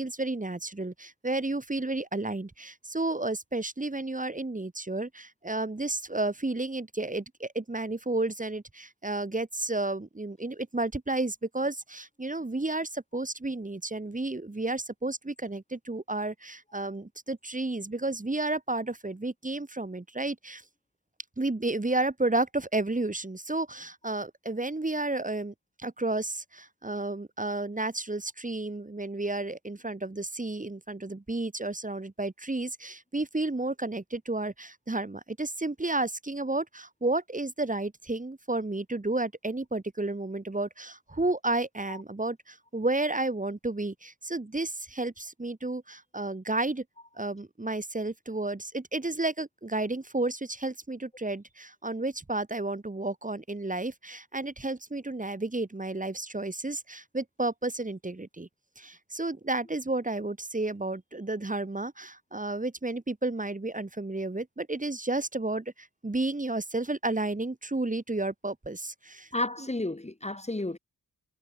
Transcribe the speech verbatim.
feels very natural, where you feel very aligned. So uh, especially when you are in nature, um, this uh, feeling it ge- it it manifolds, and it uh, gets uh, in- it multiplies, because you know we are supposed to be in nature, and we we are supposed to be connected to our um, to the trees, because we are a part of it, we came from it, right? We be, we are a product of evolution. So uh, when we are um, across um, a natural stream, when we are in front of the sea, in front of the beach, or surrounded by trees, we feel more connected to our dharma. It is simply asking about what is the right thing for me to do at any particular moment, about who I am, about where I want to be. So this helps me to uh, guide um, myself towards it. It is like a guiding force which helps me to tread on which path I want to walk on in life, and it helps me to navigate my life's choices with purpose and integrity. So that is what I would say about the dharma, uh, which many people might be unfamiliar with, but it is just about being yourself and aligning truly to your purpose. Absolutely, absolutely.